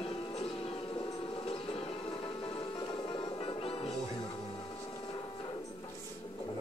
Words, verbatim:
(no speech)